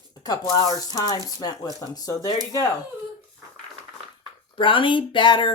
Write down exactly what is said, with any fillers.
a couple hours time spent with them. So there you go. Brownie batter